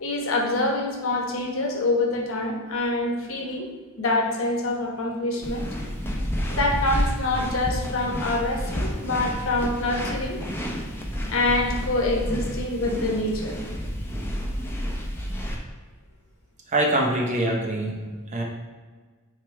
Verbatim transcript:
He is observing small changes over the time and feeling that sense of accomplishment that comes not just from harvesting but from nurturing and coexisting with the nature. I completely agree.